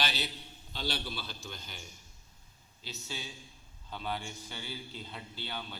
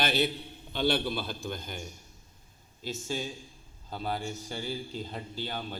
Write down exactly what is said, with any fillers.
का एक अलग महत्व है। इससे हमारे शरीर की हड्डियां